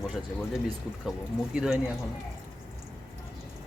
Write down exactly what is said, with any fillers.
বসেছে, বলছে বিস্কুট খাবো, মুখই ধোয়নি এখনো।